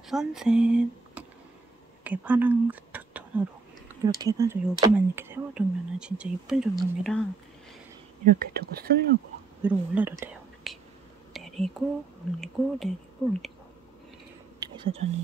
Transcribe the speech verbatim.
선셋 이렇게 파랑 투톤으로 이렇게 해가지고 여기만 이렇게 세워두면은 진짜 예쁜 조명이라 이렇게 두고 쓰려고요. 위로 올려도 돼요. 이렇게 내리고 올리고 내리고 올리고. 그래서 저는